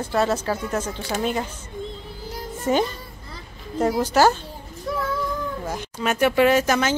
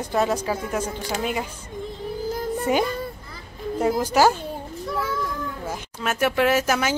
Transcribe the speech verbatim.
Todas las cartitas de tus amigas. ¿Sí? ¿Te gusta? Va. Mateo, pero de tamaño